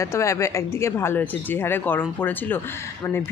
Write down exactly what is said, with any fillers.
তবে একদিকে ভালো হয়েছে, যে হারে গরম পড়েছিল মানে